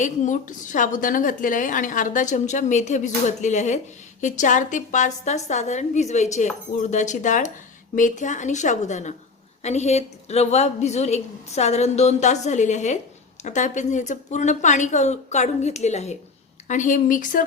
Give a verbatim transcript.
एक मूठ साबुदाणा घातलेला आहे आणि अर्धा चमचा मेथ्या भिजू घातलेल्या आहेत। हे चार ते पाच तास साधारण भिजवायचे आहे। उडदाची डाळ, मेथ्या आणि साबुदाणा आणि हे रवा भिजून एक साधारण दोन तास झालेले आहेत। आता आपण ह्याचं पूर्ण पाणी काढून घेतलेलं आहे आणि हे मिक्सर